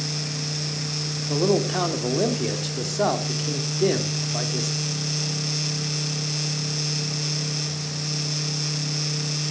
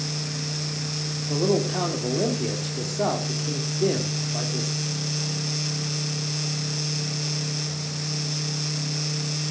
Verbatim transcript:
The little town of Olympia to the south became dimmed by distance.